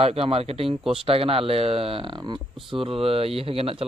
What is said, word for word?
marketing Costa गना आले सुर ये गना